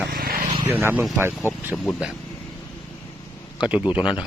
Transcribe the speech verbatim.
เรื่องน้ำเรื่องไฟครบสมบูรณ์แบบก็จะอยู่ตรงนั้น